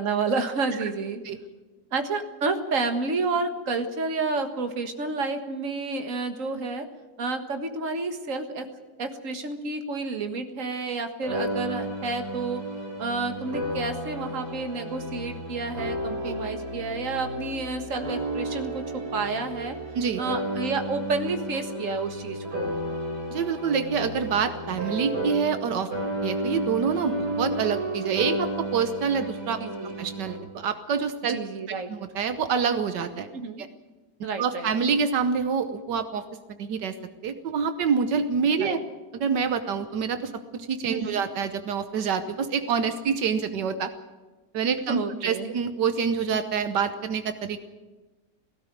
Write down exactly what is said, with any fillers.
खाना वाला जी, जी। जी। अच्छा अ, फैमिली और कल्चर या प्रोफ़ेशनल लाइफ़ में अ, जो है अ, कभी तुम्हारी सेल्फ एक्स एक्सप्रेशन की कोई लिमिट है या फिर अगर है तो अ, तुमने कैसे वहाँ पे नेगोशिएट किया है, जी, कॉम्प्रोमाइज़ किया है या अपनी अ, सेल्फ एक्सप्रेशन को छुपाया है जी। अ, या ओपनली फेस किया है उस चीज़ को? जी, बिल्कुल देखिए अगर बात फैमिली की है और ऑफ़िस की है, तो ये दोनों ना बहुत अलग चीज़ है। एक आपका पर्सनल है, दूसरा जी, आपका जी। प्रोफ़ेशनल है। तो आपका जो सेल्फ जी, जी, एक्सप्रेशन राइट। होता है वो अलग हो जाता है, हुँ, ठीक हुँ। है? जो आप राइट, राइट, फैमिली के सामने हो, वो आप ऑफ़िस में नहीं रह सकते। तो वहाँ पे मुझे मेरे राइट। अगर मैं बताऊँ तो मेरा तो सब कुछ ही हुँ, चेंज हो हुँ। जाता है जब मैं ऑफ़िस जाती हूँ, बस एक ऑनेस्टी चेंज नहीं होता। When it comes to okay. Dressing वो चेंज हो जाता है, बात करने का तरीका